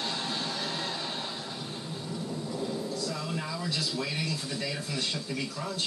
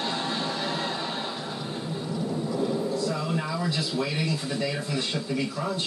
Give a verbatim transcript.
So now we're just waiting for the data from the ship to be crunched.